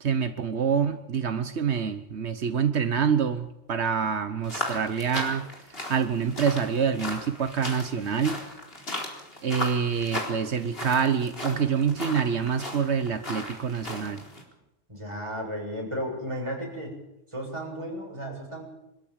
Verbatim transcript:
que me pongo, digamos que me, me sigo entrenando para mostrarle a algún empresario de algún equipo acá nacional. Eh, puede ser el Cali, aunque yo me inclinaría más por el Atlético Nacional. Ya, re bien, pero imagínate que sos tan bueno, o sea, sos tan